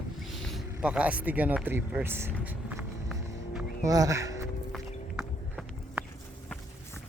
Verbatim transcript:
Paka-Astigano trippers. Wow.